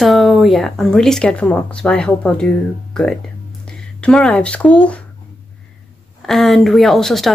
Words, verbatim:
So yeah, I'm really scared for mocks, but I hope I'll do good. Tomorrow I have school, and we are also starting